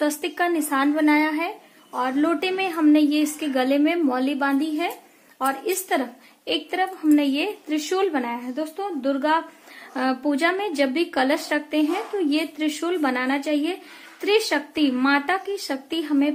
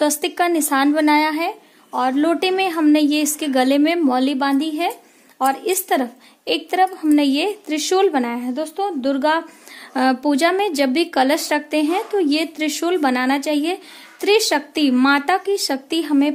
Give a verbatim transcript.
तस्तिक का निशान बनाया है और लोटे में हमने ये इसके गले में मौली बांधी है और इस तरफ एक तरफ हमने ये त्रिशूल बनाया है। दोस्तों दुर्गा पूजा में जब भी कलश रखते हैं तो ये त्रिशूल बनाना चाहिए। त्रिशक्ति, माता की शक्ति हमें